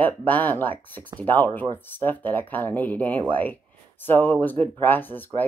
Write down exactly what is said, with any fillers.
up buying like sixty dollars worth of stuff that I kind of needed anyway. So it was good prices, great